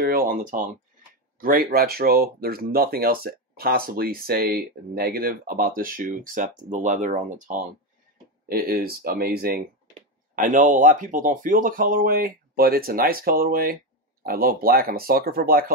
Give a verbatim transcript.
material on the tongue. Great retro. There's nothing else to possibly say negative about this shoe except the leather on the tongue. It is amazing. I know a lot of people don't feel the colorway, but it's a nice colorway. I love black. I'm a sucker for black color.